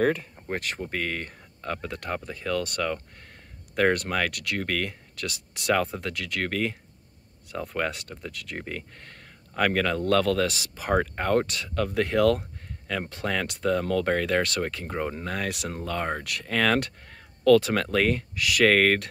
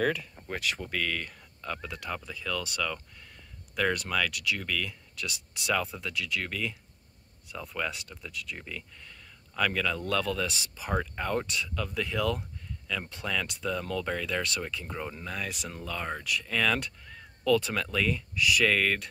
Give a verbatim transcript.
which will be up at the top of the hill. So there's my jujube, just south of the jujube, southwest of the jujube. I'm gonna level this part out of the hill and plant the mulberry there so it can grow nice and large, and ultimately shade